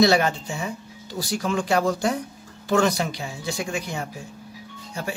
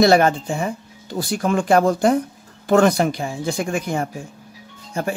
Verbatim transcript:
लगा देते हैं तो उसी को हम लोग क्या बोलते हैं, पूर्ण संख्या है। जैसे कि देखिए यहाँ पे यहाँ पे